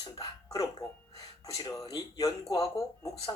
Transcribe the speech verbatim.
준다. 그러므로 부지런히 연구하고 묵상